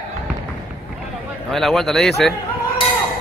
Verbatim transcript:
No me la vuelta, le dice.